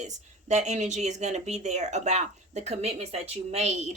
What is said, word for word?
that energy is going to be there about the commitments that you made